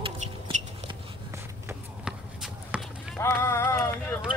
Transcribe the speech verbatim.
Ah,